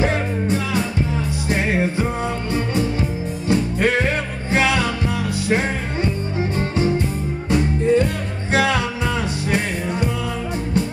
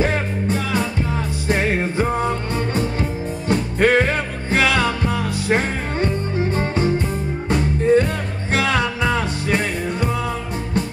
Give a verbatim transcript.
Every time I stand up, every time I stand, every time I stand up.